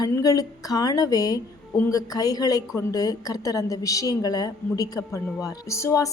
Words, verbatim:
கண்களுக்கானவே உங்க கைகளை கொண்டு கர்த்தர் அந்த விஷயங்களை முடிக்க பண்ணுவார். விசுவாச